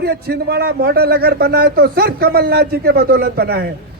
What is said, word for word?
Chhindwara model अगर बना है तो सिर्फ कमलनाथ जी के बदौलत बना है।